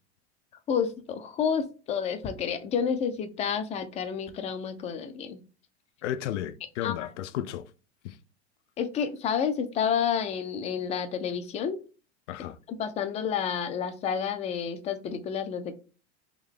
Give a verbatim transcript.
Justo, justo de eso quería. Yo necesitaba sacar mi trauma con alguien. Échale, ¿qué onda? Te escucho. Es que, ¿sabes? Estaba en, en la televisión Ajá. pasando la, la saga de estas películas, las de